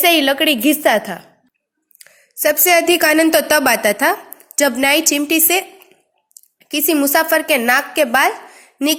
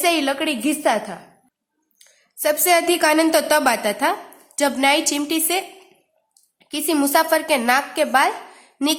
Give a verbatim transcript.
से ही लकड़ी घिसता था। सबसे अधिक आनंद तो तब आता था जब नाई चिमटी से किसी मुसाफिर के नाक के बाल